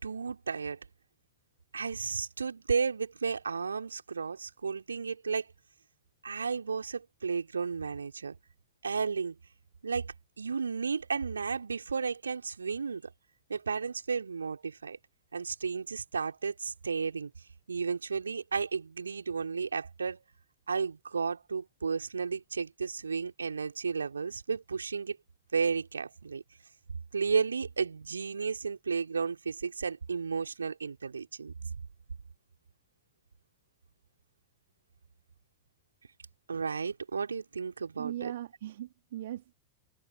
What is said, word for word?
too tired. I stood there with my arms crossed, scolding it like I was a playground manager, yelling, like, you need a nap before I can swing. My parents were mortified, and strangers started staring. Eventually, I agreed only after I got to personally check the swing energy levels by pushing it very carefully. Clearly, a genius in playground physics and emotional intelligence. Right? What do you think about it? Yeah, yes.